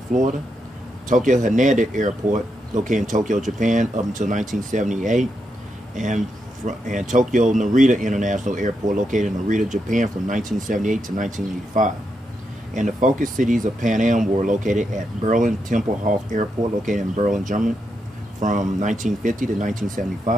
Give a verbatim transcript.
Florida. Tokyo Haneda Airport, located in Tokyo, Japan, up until nineteen seventy-eight. And, and Tokyo Narita International Airport, located in Narita, Japan, from nineteen seventy-eight to nineteen eighty-five. And the focus cities of Pan Am were located at Berlin Tempelhof Airport, located in Berlin, Germany, from nineteen fifty to nineteen seventy-five.